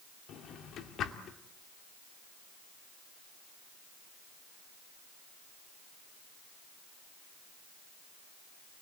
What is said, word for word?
(no speech)